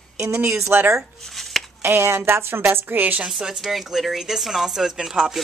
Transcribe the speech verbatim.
in the newsletter, and that's from Best Creations, so it's very glittery. This one also has been popular.